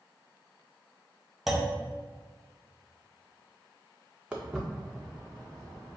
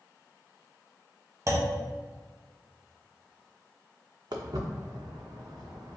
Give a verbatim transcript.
(no speech)